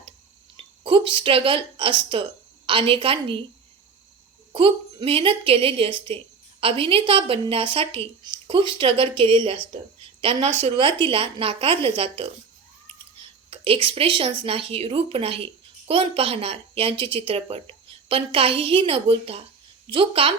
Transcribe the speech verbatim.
खूप स्ट्रगल असतं, अनेकांनी खूप मेहनत केलेली असते. अभिनेता बनण्यासाठी खूप स्ट्रगल केलेलं असतं. त्यांना सुरुवातीला नाकारलं जातं. एक्सप्रेशन्स नाही, रूप नाही, कोण पाहणार यांचे चित्रपट. पण काहीही न बोलता जो काम